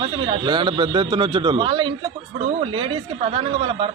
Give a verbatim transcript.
లేదంటే పెద్ద ఎత్తున వచ్చేటోళ్ళు వాళ్ళ ఇంట్లో ఇప్పుడు లేడీస్ కి ప్రధానంగా వాళ్ళ భర్త